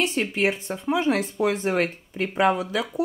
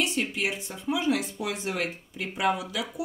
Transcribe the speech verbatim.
Смеси перцев можно использовать приправу для курицы.